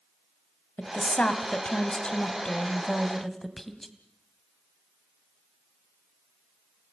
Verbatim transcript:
Like the sap that turns to nectar in the velvet of the peach.